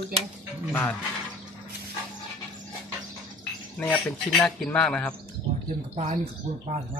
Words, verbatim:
บาทนี่ครับเป็นชิ้นน่ากินมากนะครับเทียมกับปลานี่คือปลา